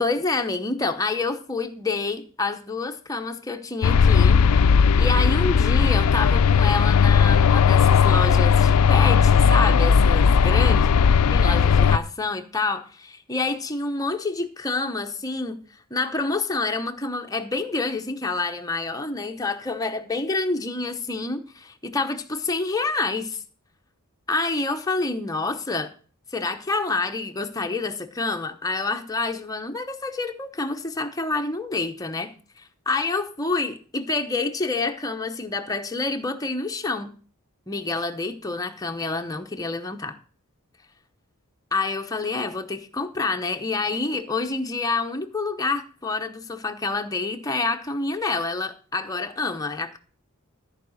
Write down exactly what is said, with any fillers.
Pois é, amiga. Então, aí eu fui, dei as duas camas que eu tinha aqui. E aí um dia eu tava com ela na, numa dessas lojas de pet, sabe? Essas grandes, tem lojas de ração e tal. E aí tinha um monte de cama, assim, na promoção. Era uma cama, é bem grande, assim, que a Lara é maior, né? Então a cama era bem grandinha, assim, e tava tipo cem reais. Aí eu falei, nossa, será que a Lari gostaria dessa cama? Aí o Arthur, ah, Giovana, não vai gastar dinheiro com cama, que você sabe que a Lari não deita, né? Aí eu fui e peguei, tirei a cama assim da prateleira e botei no chão. Miga, ela deitou na cama e ela não queria levantar. Aí eu falei, é, vou ter que comprar, né? E aí, hoje em dia, o único lugar fora do sofá que ela deita é a caminha dela. Ela agora ama. É a